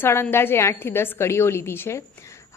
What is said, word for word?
સળ અંદાજે આઠથી દસ કડીઓ લીધી છે.